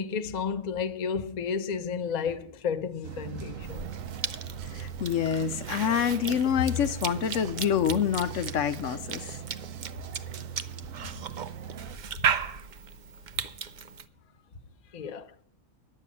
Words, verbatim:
make it sound like your face is in life threatening condition. Yes, and you know, I just wanted a glow, not a diagnosis. Yeah.